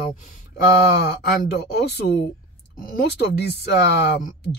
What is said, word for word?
Uh, and also, most of these um,